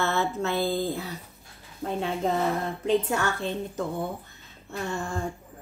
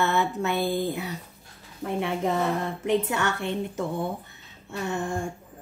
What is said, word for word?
At may may nag-plate sa akin ito. At